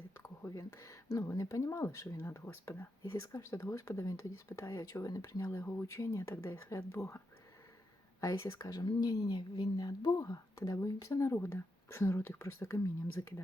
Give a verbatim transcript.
від кого він. Ну, вони розуміли, що він від Господа. Якщо скажуть від Господа, він тоді спитає, чого ви не прийняли його учення, тоді якщо від Бога. А якщо скажемо, ні-ні-ні, він не від Бога, тоді боїмося народу. Що народ їх просто камінням закидає.